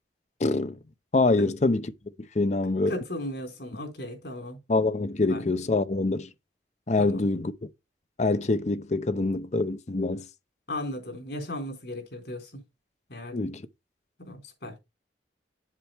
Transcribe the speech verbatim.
Hayır, tabii ki böyle bir şeye inanmıyorum. Katılmıyorsun. Okey, tamam. Ağlamak Bak. gerekiyor, ağlanır. Her Tamam. duygu erkeklikle, kadınlıkla ölçülmez. Anladım. Yaşanması gerekir diyorsun. Eğer Tabii ki. tamam, süper.